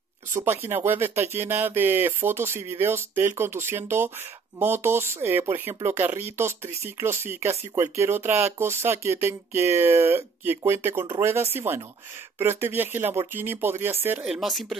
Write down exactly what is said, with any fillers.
su página web está llena de fotos y videos de él conduciendo motos, eh, por ejemplo, carritos, triciclos y casi cualquier otra cosa que, ten, que, que cuente con ruedas. Y bueno, pero este viaje Lamborghini podría ser el más impresionante